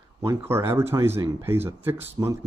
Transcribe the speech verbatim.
One Car Advertising pays a fixed monthly